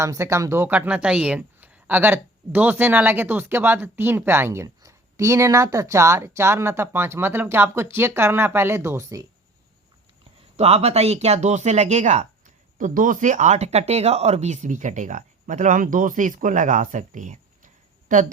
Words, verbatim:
कम से कम दो कटना चाहिए। अगर दो से ना लगे तो उसके बाद तीन पे आएंगे, तीन है ना तो चार, चार ना तो पाँच, मतलब कि आपको चेक करना है पहले दो से। तो आप बताइए क्या दो से लगेगा? तो दो से आठ कटेगा और बीस भी कटेगा, मतलब हम दो से इसको लगा सकते हैं। तो